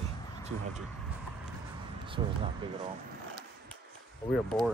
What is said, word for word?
two hundred. So it's not big at all. We are bored.